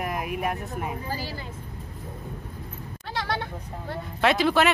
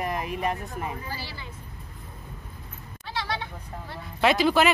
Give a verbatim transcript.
इलाजच नाही. काय तुम्ही कोणा